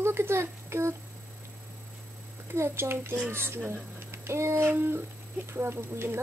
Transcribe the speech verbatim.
Look at that good. Look at that giant thing destroyed, and probably another.